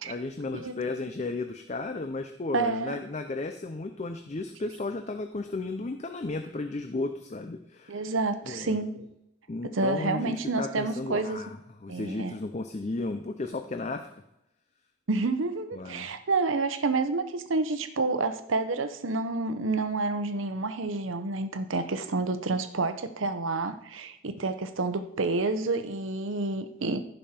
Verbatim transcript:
a gente menospreza a engenharia dos caras, mas, pô, é. na, na Grécia, muito antes disso, o pessoal já estava construindo um encanamento para de esgoto, sabe? Exato, é. sim. Então, realmente nós tá temos pensando, coisas... Ah, os egípcios é. não conseguiam, por quê? Só porque é na África? Não, eu acho que é mais uma questão de, tipo, as pedras não, não eram de nenhuma região, né? Então tem a questão do transporte até lá, e tem a questão do peso, e... e